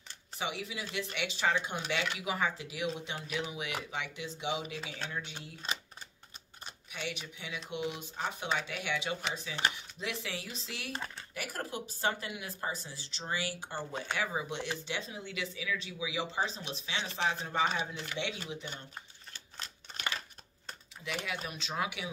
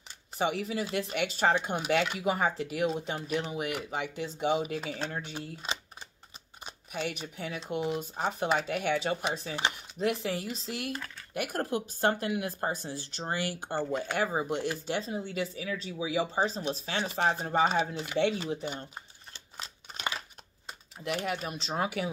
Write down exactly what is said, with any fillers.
So even if this ex try to come back, you're going to have to deal with them dealing with like this gold digging energy. Page of Pentacles. I feel like they had your person. Listen, you see, they could have put something in this person's drink or whatever, but it's definitely this energy where your person was fantasizing about having this baby with them. They had them drunk and